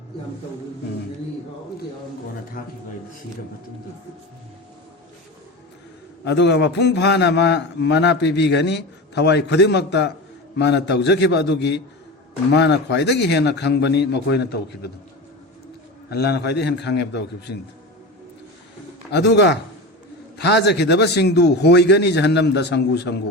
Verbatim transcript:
aduga mapung phana ma mana pibi gani thawai khudimakta mana tawjakiba adugi mana khwaidagi hena khangbani makoina tawkibadu Allah na khwaidagi hen khangeb tawkibsing aduga thajakidaba singdu hoigani jahannam da sangu sangu